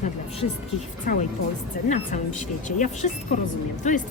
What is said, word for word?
dla wszystkich w całej Polsce, na całym świecie. Ja wszystko rozumiem. To jest